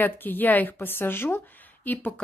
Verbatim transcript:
Я их посажу и покажу.